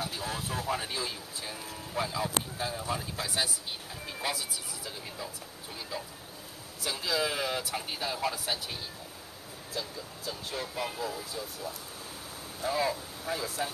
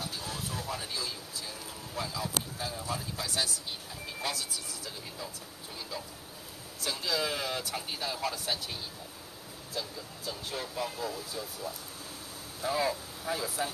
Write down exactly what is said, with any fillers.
由说花了六亿五千万澳币，大概花了一百三十亿台币，光是只是这个运动场，纯运动场，整个场地大概花了三千亿台币，整个整修包括维修之外，然后它有三。